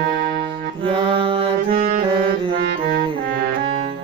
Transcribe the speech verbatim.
याद करते